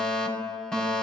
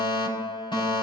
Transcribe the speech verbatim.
(no speech)